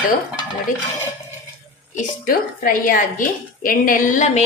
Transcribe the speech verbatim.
ನೋಡಿ ಇಷ್ಟು ಫ್ರೈ ಆಗಿ ಎಣ್ಣೆಲ್ಲ